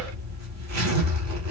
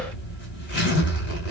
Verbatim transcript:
(no speech)